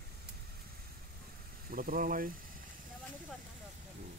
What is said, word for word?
ഇവിടെ എത്ര നാളായി?